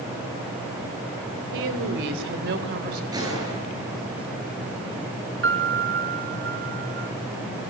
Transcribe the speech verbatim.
He and Louise had no conversation.